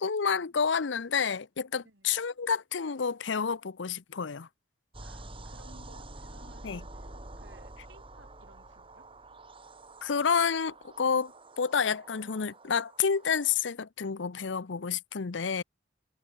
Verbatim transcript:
꿈만 꿔왔는데 약간 춤 음, 같은 거 배워보고 싶어요. 그런 거 배우면은 네. 그 케이팝 이런 쪽으로? 그런 것보다 약간 저는 라틴 댄스 같은 거 배워보고 싶은데